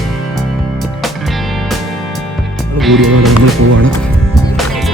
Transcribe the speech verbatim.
കൂടിയതുകൊണ്ട് നമ്മൾ പോവാണ്.